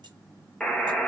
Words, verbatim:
(no speech)